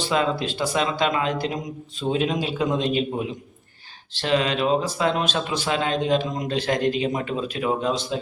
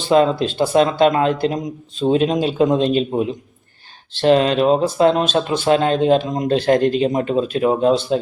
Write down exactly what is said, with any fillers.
സ്ഥാനത്ത് ഇഷ്ടസ്ഥാനത്താണ് ആദിത്യനും സൂര്യനും നിൽക്കുന്നതെങ്കിൽ പോലും രോഗസ്ഥാനവും ശത്രുസ്ഥാനമായത് കാരണം കൊണ്ട് ശാരീരികമായിട്ട് കുറച്ച് രോഗാവസ്ഥ